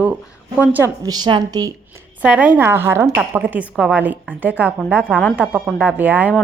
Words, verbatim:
కొంచెం విశ్రాంతి, సరైన ఆహారం తప్పక తీసుకోవాలి. అంతేకాకుండా క్రమం తప్పకుండా వ్యాయామం